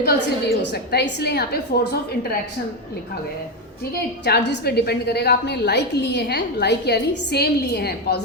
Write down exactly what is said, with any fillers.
कल से भी हो सकता है, इसलिए यहाँ पे फोर्स ऑफ इंटरेक्शन लिखा गया है। ठीक है, चार्जेस पे डिपेंड करेगा। आपने लाइक लिए हैं, लाइक यानी सेम लिए हैं,